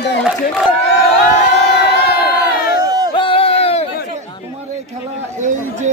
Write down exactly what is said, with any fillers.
তোমার এই খেলা এই যে